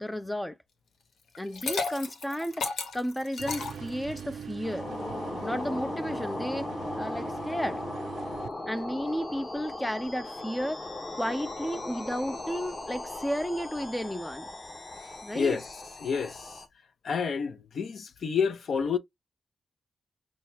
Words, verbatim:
the result. And this constant comparison creates the fear, not the motivation. They are like scared, and many people carry that fear quietly without like sharing it with anyone, right? Yes, yes. And this fear follows